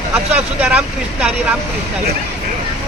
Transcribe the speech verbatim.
असं असू द्या. रामकृष्ण हरी, रामकृष्ण हरी.